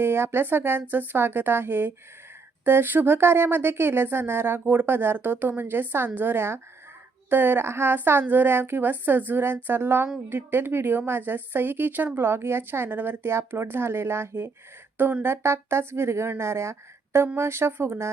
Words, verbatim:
आपल्या सगळ्यांचं स्वागत आहे। तर शुभ कार्यामध्ये केला जाणारा गोड पदार्थ तो म्हणजे सांजोऱ्या। तर हा सांजोऱ्या किंवा सजुऱ्यांचा लॉंग डिटेल व्हिडिओ माझ्या सई किचन ब्लॉग या चॅनलवरती अपलोड झालेला आहे। तोंडात टाकताच विरघळणाऱ्या टम्म अशा फुगणाऱ्या